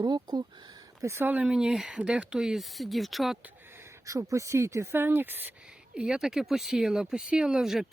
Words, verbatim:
року. Писали мені дехто із дівчат, що посійте фенікс. І я таки посіяла. Посіяла вже